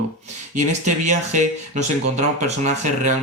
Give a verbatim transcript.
Y en este viaje nos encontramos personajes realmente